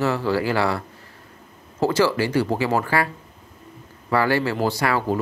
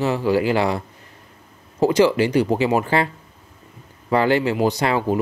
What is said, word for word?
uh, như là hỗ trợ đến từ Pokemon khác. Và lên mười một sao của